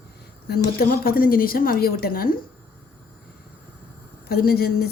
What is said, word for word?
நான் மொத்தமாக பதினஞ்சு நிமிஷம் அவிய விட்டேன். நான் பதினஞ்சு